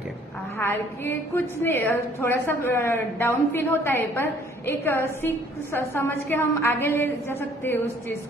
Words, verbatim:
हार के कुछ नहीं, थोड़ा सा डाउन फील होता है, पर एक सीख समझ के हम आगे ले जा सकते हैं उस चीज